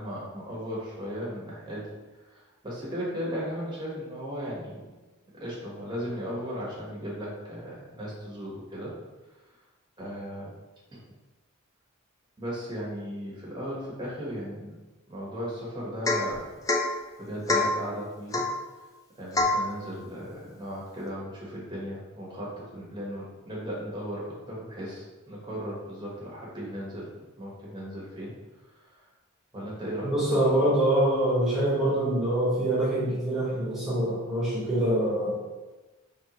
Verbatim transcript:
مأفور شوية من ناحيتي. بس كده كده الإعلام أنا شايف إن هو يعني قشطة، هو لازم يأفور عشان يجيب لك آه، ناس تزور وكده. آه، بس يعني في الأول وفي الآخر يعني موضوع السفر ده بجد عايز قعدة طويلة، إن إحنا ننزل آه، نقعد كده ونشوف الدنيا ونخطط ون- نبدأ ندور أكتر بحيث نقرر بالظبط لو حابين ننزل ممكن ننزل فين. ولا أنت إيه رأيك؟ بص انا برضه اه انا شايف برضه ان هو في اماكن كتيره احنا لسه ما رحناش وكده.